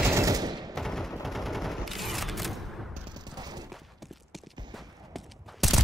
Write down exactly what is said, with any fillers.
(no speech)